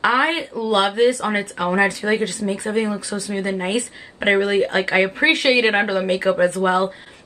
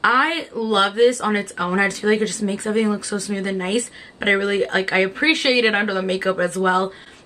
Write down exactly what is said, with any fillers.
I love this on its own. I just feel like it just makes everything look so smooth and nice, but I really, like, I appreciate it under the makeup as well.